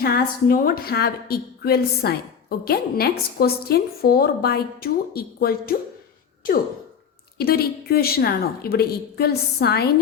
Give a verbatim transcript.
has not have equal sign. Okay, next question, four by two equal to two. ഇതൊരു equation ആണോ? ഇവിടെ equal sign